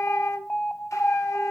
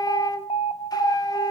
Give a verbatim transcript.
(no speech)